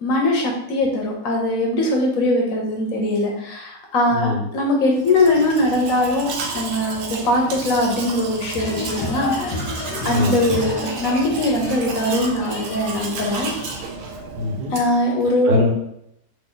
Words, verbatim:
மனசக்திய தரும். அத எப்படி சொல்லி புரிய வைக்கிறதுன்னு தெரியல. ஆ ம். நமக்கு என்ன வேணா நடந்தாலும், நம்ம இத பார்த்துக்கலாம் அப்படிங்கிற ஒரு விஷயம் இருந்ததுன்னா, அந்த ம். ஒரு நம்பிக்கை வந்து அது தரும்ன்னு நான் வந்து நம்புறேன். ம்ஹ்ம். ஆ ஒரு அரும